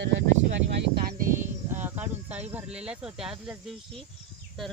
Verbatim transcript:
तर नशिबाने माझे कांदे काढून चाळी भरलेल्याच होत्या आदल्याच दिवशी. तर